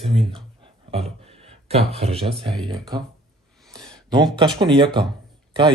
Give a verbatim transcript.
سوينا الو ك خرجت، ها هي ك. دونك ك شكون هي ك؟